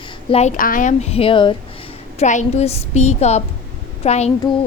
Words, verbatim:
like I am here trying to speak up, trying to